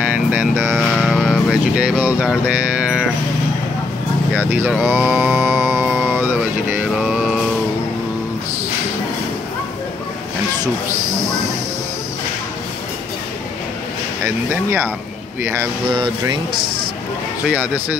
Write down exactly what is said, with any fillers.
and then the vegetables are there. Yeah, these are all the vegetables and soups. And then yeah, we have uh, drinks. So yeah, this is